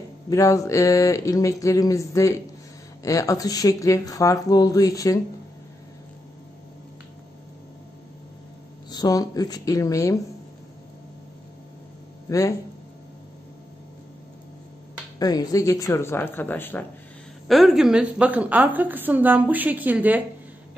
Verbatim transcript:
Biraz e, ilmeklerimizde e, atış şekli farklı olduğu için son üç ilmeğim ve ön yüze geçiyoruz arkadaşlar. Örgümüz bakın arka kısımdan bu şekilde